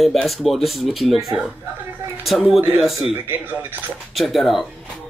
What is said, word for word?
In basketball, this is what you look for. Tell me, what do y'all see? Check that out.